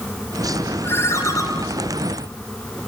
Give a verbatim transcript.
(no speech)